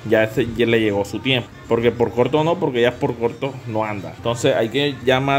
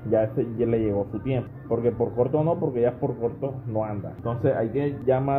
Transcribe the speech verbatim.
ya, ese, ya le llegó su tiempo. Porque por corto no, porque ya por corto no anda. Entonces hay que ya